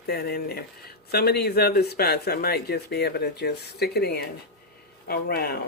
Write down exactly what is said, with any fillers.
that in there. Some of these other spots I might just be able to just stick it in around.